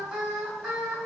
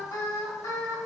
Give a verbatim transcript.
(no speech)